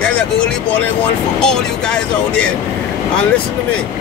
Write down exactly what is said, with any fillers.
Guys, I can only ball in one for all you guys out there. And listen to me.